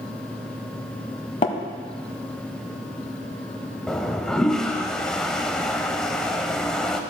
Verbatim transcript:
(no speech)